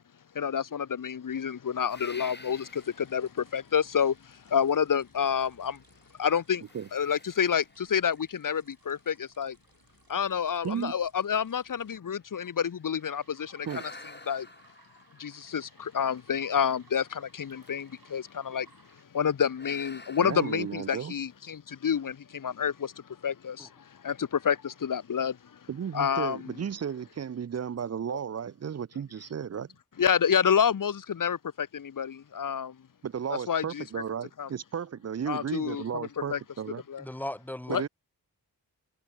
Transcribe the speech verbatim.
You know, that's one of the main reasons we're not under the law of Moses, because it could never perfect us. So uh, one of the um, I'm I don't think okay. like to say like to say that we can never be perfect. It's like I don't know. Um, I'm not I'm, I'm not trying to be rude to anybody who believes in opposition. It kind of seems like Jesus's um, vain, um, death kind of came in vain, because kind of like one of the main one of the main things that he came to do when he came on earth was to perfect us and to perfect us to that blood. But you, um, said, but you said it can't be done by the law, right? That's what you just said, right? Yeah, the, yeah. The law of Moses could never perfect anybody. Um, but the law that's is why perfect, Jesus though, right? Come, it's perfect, though. You uh, agree that the law is perfect, though, right? The law, the law.